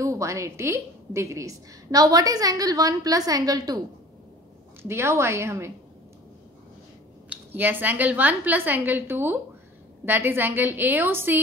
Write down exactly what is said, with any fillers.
to one hundred eighty degrees. Now what is angle one plus angle two? दिया हुआ है हमें. Yes, angle one plus angle two, that is angle A O C